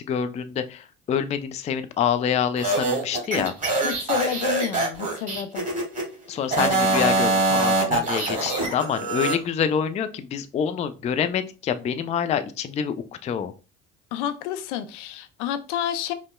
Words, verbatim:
gördüğünde ölmediğini sevinip ağlaya ağlaya sarılmıştı ya. Hatırladım ya, hatırladım. Sonra sadece bir rüya gördüm falan filan diye geçti ama hani öyle güzel oynuyor ki biz onu göremedik ya, benim hala içimde bir ukde o. Haklısın. Hatta şey